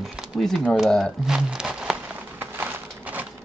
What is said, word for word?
Please ignore that.